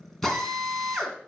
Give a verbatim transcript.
(no speech)